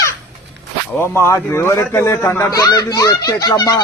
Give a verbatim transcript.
అవమ్మా driver ఎక్కలే conductor లేదు నువ్వు ఎక్కితే ఎట్లమ్మా?